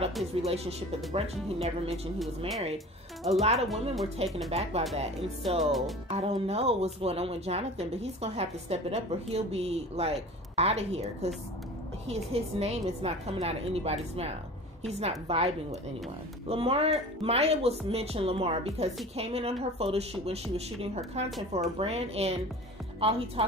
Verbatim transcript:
up his relationship at the brunch and he never mentioned he was married. A lot of women were taken aback by that. And so I don't know what's going on with Jonathan, but he's going to have to step it up or he'll be like out of here, because his, his name is not coming out of anybody's mouth. He's not vibing with anyone. Lamar, Maya was mentioned Lamar because he came in on her photo shoot when she was shooting her content for her brand, and all he talked